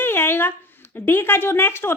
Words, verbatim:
आएगा। डी का जो नेक्स्ट